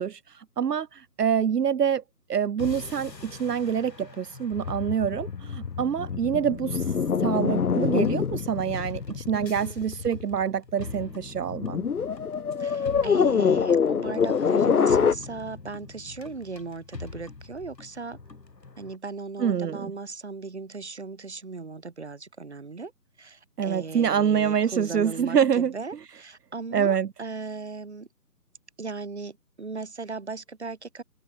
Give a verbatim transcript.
Ama, eee, yine de, eee, bunu sen içinden gelerek yapıyorsun, bunu anlıyorum ama yine de bu s sağlıklı geliyor mu sana, yani, içinden gelse de sürekli bardakları senin taşıyor olman? Eee, o bardakları nasılsa ben taşıyorum diye mi ortada bırakıyor yoksa, hani, ben onu oradan Hımm. almazsam bir gün taşıyor mu taşımıyor mu o da birazcık önemli, Evet, yine eee, anlayamaya çalışıyorsun. kullanılmak gibi ama, Evet. emm, yani, mesela başka bir erkek ar